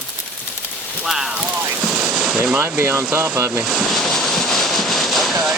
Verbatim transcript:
Wow. Nice. They might be on top of me. Okay.